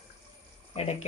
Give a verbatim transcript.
ഇടയ്ക്ക്